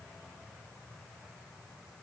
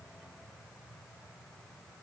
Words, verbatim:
(no speech)